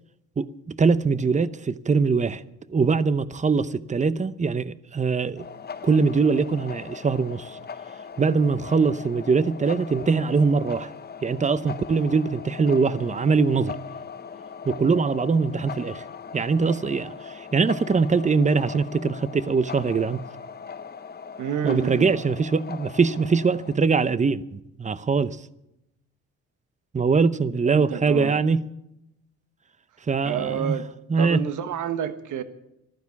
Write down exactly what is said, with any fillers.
ثلاث مديولات في الترم الواحد، وبعد ما تخلص الثلاثه يعني آه كل مديول وليكن انا شهر ونص، بعد ما نخلص المديولات الثلاثه تمتحن عليهم مره واحده. يعني انت اصلا كل مديول بتمتحن له لوحده عملي ونظري، وكلهم على بعضهم امتحان في الاخر. يعني انت اصلا يعني, يعني انا فاكر انا اكلت ايه امبارح عشان افتكر خدت ايه في اول شهر يا جدعان. ما بتراجعش، مفيش وقت مفيش مفيش وقت تتراجع على القديم آه خالص، موال اقسم بالله وحاجه يعني. ف آه، طب النظام عندك